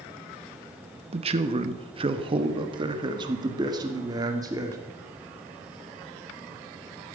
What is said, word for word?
The children shall hold up their heads with the best in the man's yet.